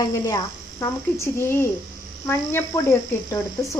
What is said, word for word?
എങ്ങനെയാ നമുക്ക് ഇച്ചിരി മഞ്ഞപ്പൊടിയൊക്കെ ഇട്ട് കൊടുത്ത്